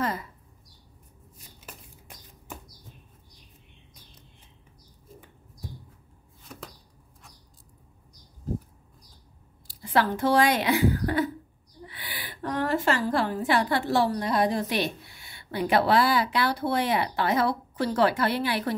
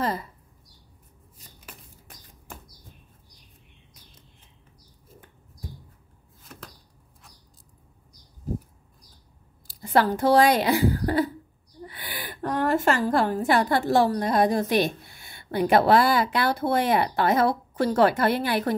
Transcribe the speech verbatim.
है।สองถ้วยฝั่งของชาวทอดลมนะคะดูสิเหมือนกับว่าเก้าถ้วยอ่ะต่อให้เขาคุณโกรธเขายังไงคุณ